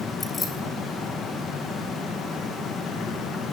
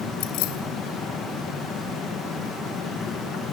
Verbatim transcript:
(no speech)